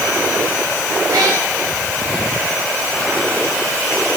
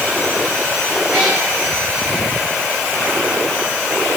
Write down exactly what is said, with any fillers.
(no speech)